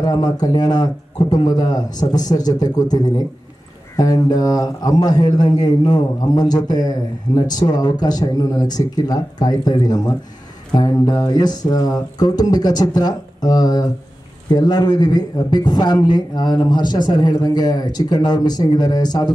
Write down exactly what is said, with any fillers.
ರಾಮ ಕಲ್ಯಾಣ ಕುಟುಂಬದ ಸದಸ್ಯರ ಜೊತೆ ಕೂತಿದ್ದೀನಿ ಆ್ಯಂಡ್ ಅಮ್ಮ ಹೇಳ್ದಂಗೆ ಇನ್ನೂ ಅಮ್ಮನ ಜೊತೆ ನಟಿಸೋ ಅವಕಾಶ ಇನ್ನೂ ನನಗೆ ಸಿಕ್ಕಿಲ್ಲ, ಕಾಯ್ತಾ ಇದ್ದೀನಮ್ಮ. ಆ್ಯಂಡ್ ಎಸ್, ಕೌಟುಂಬಿಕ ಚಿತ್ರ, ಎಲ್ಲರೂ ಇದ್ದೀವಿ, ಬಿಗ್ ಫ್ಯಾಮಿಲಿ. ನಮ್ಮ ಹರ್ಷ ಸರ್ ಹೇಳ್ದಂಗೆ ಚಿಕ್ಕಣ್ಣ ಅವ್ರು ಮಿಸ್ಸಿಂಗ್ ಇದ್ದಾರೆ, ಸಾಧು